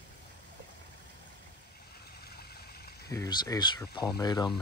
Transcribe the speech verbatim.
Here's Acer palmatum.